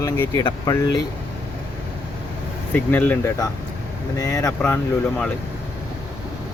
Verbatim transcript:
Gate Edappally സിഗ്നലിലുണ്ട് കേട്ടോ. നേരെ അപ്പുറമാണ് ലുലു മാള്.